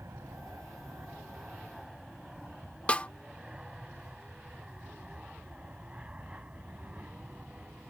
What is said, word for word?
(no speech)